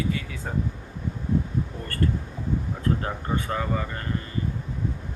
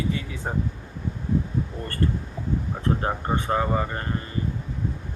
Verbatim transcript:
जी जी sir post. अच्छा doctor साहब आ गए हैं।